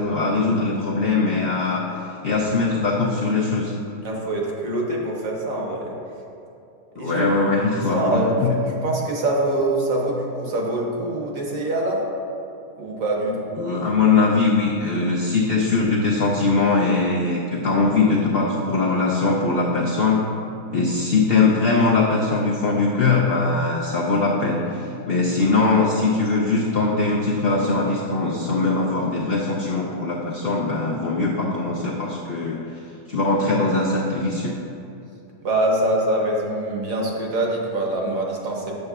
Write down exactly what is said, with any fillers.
à résoudre les problèmes et à, et à se mettre d'accord sur les choses. Il faut être culotté pour faire ça, en vrai. Et Ouais, ouais, ouais, il faut ça, avoir. tu, tu penses que ça vaut, ça vaut du coup, ça vaut le coup d'essayer là? Ou pas du tout? Euh, À mon avis, oui, euh, si tu es sûr de tes sentiments et que tu as envie de te battre pour la relation, pour la personne, et si tu aimes vraiment la personne du fond du cœur, ben, ça vaut la peine. Mais sinon, si tu veux juste tenter une petite relation à distance sans même avoir des vrais sentiments pour la personne, ben, vaut mieux pas commencer parce que tu vas rentrer dans un cercle vicieux. Bah ça, ça résume bien ce que tu as dit, quoi. L'amour à distance, c'est